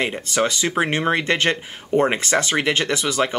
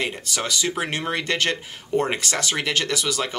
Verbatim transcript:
made it. So a supernumerary digit or an accessory digit, this was like a